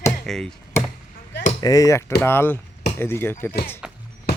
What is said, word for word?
এই এই একটা ডাল এদিকে কেটেছে।